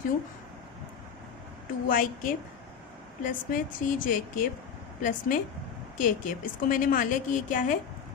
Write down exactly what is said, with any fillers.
हूँ to I cap plus में three जे cap plus में के केप। इसको मैंने मान लिया कि ये क्या है,